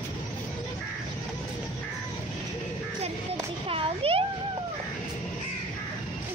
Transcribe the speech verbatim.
चल कर दिखाओगे?